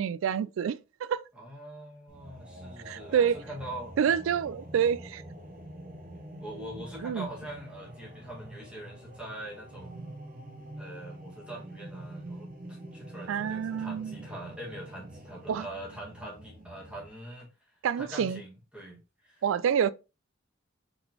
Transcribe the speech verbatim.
女这样子。哦，是是是，对，我是看到，可是就对，我我我是看到好像呃 T M B 他们有一些人是在那种呃火车站里面啊，然后就突然之间是弹吉他，哎没有弹吉他，不是呃弹弹吉呃弹钢琴，对，哇，这样有